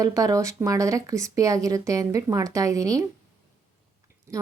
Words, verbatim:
ಸ್ವಲ್ಪ ರೋಸ್ಟ್ ಮಾಡಿದ್ರೆ ಕ್ರಿಸ್ಪಿಯಾಗಿರುತ್ತೆ ಅಂದ್ಬಿಟ್ಟು ಮಾಡ್ತಾಯಿದ್ದೀನಿ.